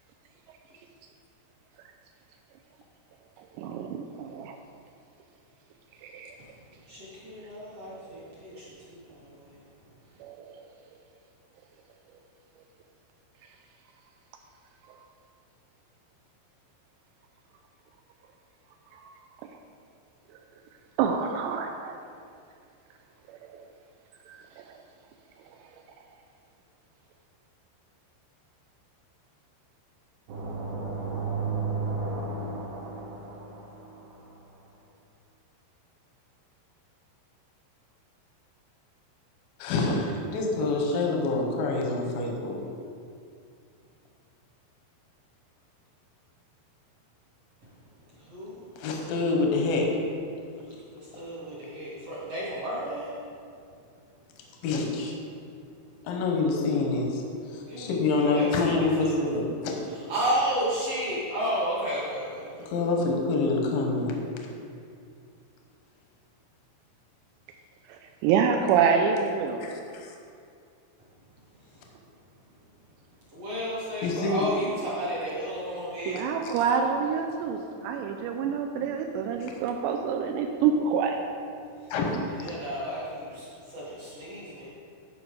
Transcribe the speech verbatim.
This girl Shayla going crazy on Facebook. Who? The stud with the hat. The stud with the hat. From, they from Birmingham? Bitch. I know you've seen this. She be on that plane for school. Oh, shit. Oh, okay, okay, okay. Girl, I'm finna put it in the comment. Y'all quiet. You see? Oh, you talking about that other one? Yeah, I'm quiet over here too. I ain't just went over there, but I just gonna post over there and they super quiet. Yeah, nah, I keep fucking sneezing.